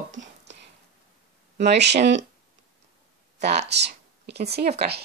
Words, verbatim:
motion that you can see I've got a